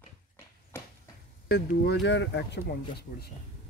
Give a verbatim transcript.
দু হাজার একশো পঞ্চাশ পড়ছে।